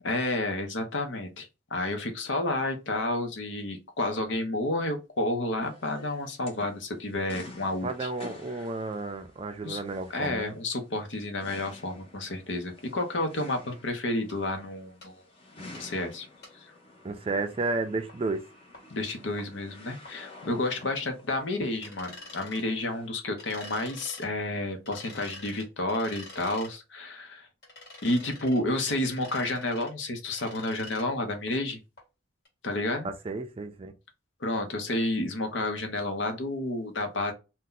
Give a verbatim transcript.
É, exatamente. Aí eu fico só lá e tal, e quase alguém morre, eu corro lá para dar uma salvada se eu tiver uma Pra dar ult. um- uma, uma ajuda da melhor forma, É, né? um suportezinho da melhor forma, com certeza. E qual que é o teu mapa preferido lá no, no C S? No C S é Dust dois. Deste dois mesmo, né? Eu gosto bastante da Mirage, mano. A Mirage é um dos que eu tenho mais é, porcentagem de vitória e tal. E, tipo, eu sei smocar janelão. Não sei se tu sabe onde é o janelão lá da Mirage, tá ligado? Ah, sei, sei, sei. Pronto, eu sei smocar o janelão lá do, da base